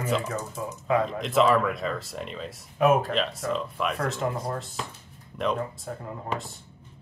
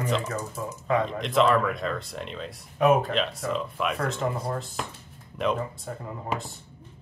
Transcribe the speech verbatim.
I'm going to go vote. Uh, it's an armored horse anyways. Oh, okay. Yeah, so, so five. First on the horse? Nope. Nope. Second on the horse.